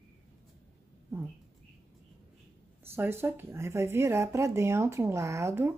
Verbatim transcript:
Ó. Só isso aqui. Aí, vai virar pra dentro um lado.